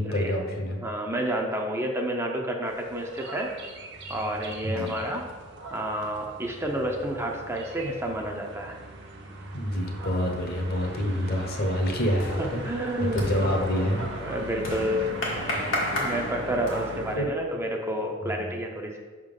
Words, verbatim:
बढ़िया ऑप्शन है। हाँ मैं जानता हूँ, ये तमिलनाडु कर्नाटक में स्थित है और ये हमारा ईस्टर्न और वेस्टर्न घाट्स का इससे हिस्सा माना जाता है। बहुत बढ़िया, बहुत ही उम्दा सवाल किया है तो जवाब दिया। बिल्कुल, मैं पढ़ता रहा उसके बारे में ना तो मेरे को क्लैरिटी है थोड़ी सी।